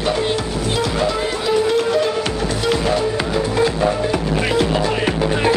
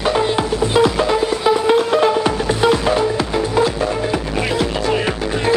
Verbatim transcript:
(no speech)